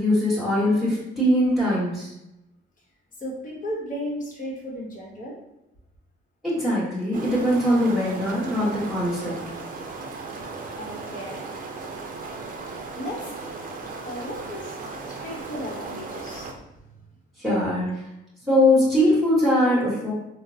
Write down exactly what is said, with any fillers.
uses oil fifteen times. So people blame street food in general. Exactly, it depends on the vendor, not the concept. Okay. Let's uh, look at street food alternatives. Sure. So street foods are